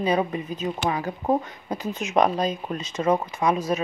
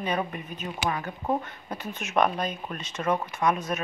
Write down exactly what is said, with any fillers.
يا رب الفيديو يكون عجبكم. ما تنسوش بقى اللايك والاشتراك وتفعلوا زر